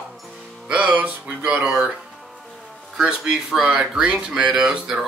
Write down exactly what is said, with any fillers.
Those, we've got our crispy fried green tomatoes that are